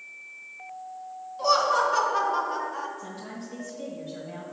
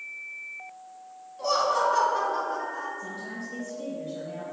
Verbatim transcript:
Sometimes these figures are now